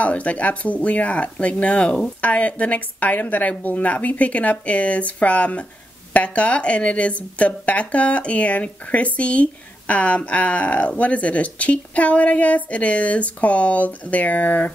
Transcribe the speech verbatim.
dollars. Like, absolutely not. Like, no. I the next item that I will not be picking up is from Becca, and it is the Becca and Chrissy um uh what is it, a cheek palette, I guess. It is called their